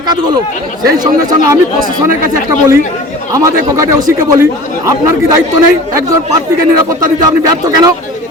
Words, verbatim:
ডাকাতগুলো সেই সঙ্গে সঙ্গে আমি প্রশাসনের কাছে একটা বলি, আমাদের কোকাটে ওসিকে বলি, আপনার কি দায়িত্ব নেই? একজন প্রার্থীকে নিরাপত্তা দিতে আপনি ব্যর্থ কেন?